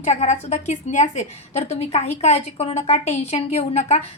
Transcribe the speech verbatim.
तुमच्या घरात सुद्धा किसनी असेल तर तुम्ही काही काळजी करू नका, टेन्शन घेऊ नका.